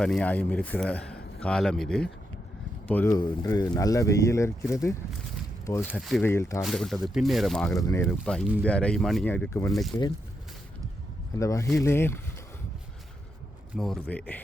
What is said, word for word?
பனியாயும் இருக்கிற காலம் இது. இப்போது இன்று நல்ல வெயில் இருக்கிறது. இப்போது சற்று வெயில் தாண்டு விட்டது, பின்னேரம் ஆகிறது நேரம். இப்போ ஐந்து அரை மணி இருக்கும் நினைக்கிறேன். அந்த வகையிலே நோர்வே